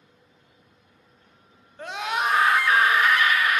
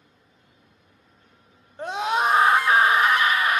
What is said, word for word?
(no speech)